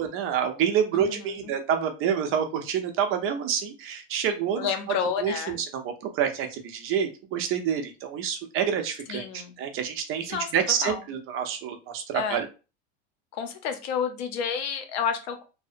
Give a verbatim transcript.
né, alguém lembrou de mim, né, estava bêbado, estava curtindo e tal, mas mesmo assim chegou no Lembrou, gosto, falei né. assim: "Não, vou procurar quem é aquele DJ que eu gostei dele", então isso é gratificante, Sim. né, que a gente tem Nossa, feedback total. sempre do nosso nosso trabalho. É. Com certeza, porque o DJ eu acho que é o